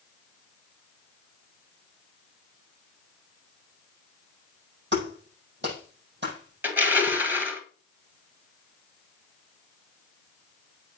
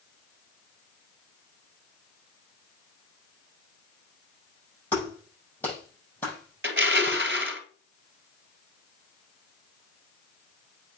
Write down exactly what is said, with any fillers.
(no speech)